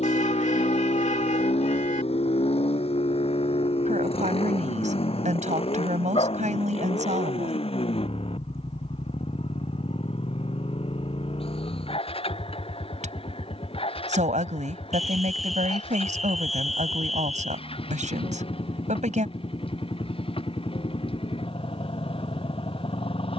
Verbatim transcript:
her upon her knees, and talked to her most kindly and solemnly. So ugly that they make the very face over them ugly also. Questions, but began